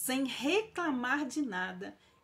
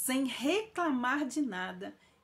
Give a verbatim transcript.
sem reclamar de nada